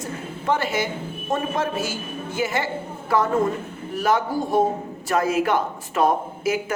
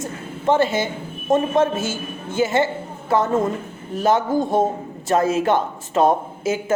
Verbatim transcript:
पर है उन पर भी यह कानून लागू हो जाएगा। स्टॉप। एक